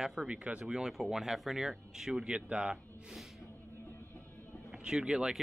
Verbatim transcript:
heifer, because if we only put one heifer in here, she would get uh, she would get like